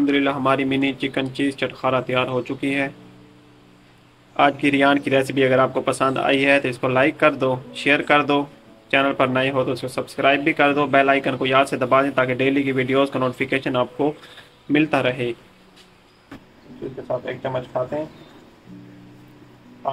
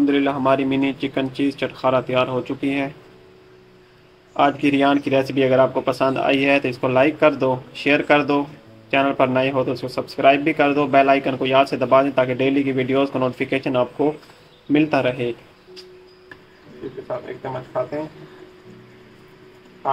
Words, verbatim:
अल्हम्दुलिल्लाह हमारी mini chicken चीज़ चटखारा तैयार हो चुकी है। आज की रियान की रेसिपी अगर आपको पसंद आई है तो इसको लाइक कर दो, शेयर कर दो, चैनल पर नए हो तो इसको सब्सक्राइब भी कर दो, बेल आइकन को याद से दबा दें ताकि डेली की वीडियोस का नोटिफिकेशन आपको मिलता रहे। इसके साथ एक चम्मच खाते हैं।